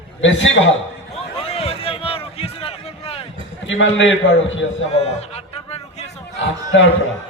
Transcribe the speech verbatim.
বেছি ভাল কিমান দেৰিৰ পৰা ৰখি আছে বাবা আঠটাৰ পৰা